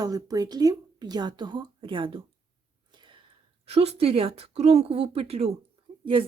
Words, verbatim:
петлі п'ятого ряду. Шостий ряд, кромкову петлю я